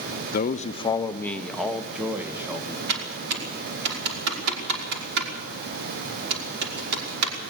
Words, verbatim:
those who follow me, all joy shall be.